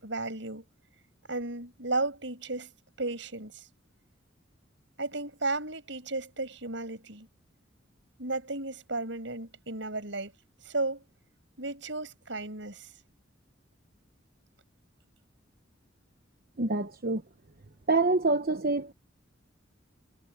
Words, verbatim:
value, and love teaches patience. I think family teaches the humility. Nothing is permanent in our life, so we choose kindness. That's true. Parents also say